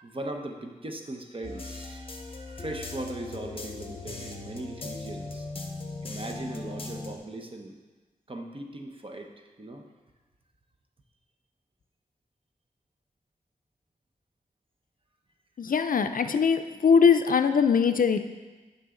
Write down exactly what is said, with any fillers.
One of the biggest constraints, fresh water is already limited in many regions. Imagine a larger population competing for it, you know. Yeah, actually, food is another major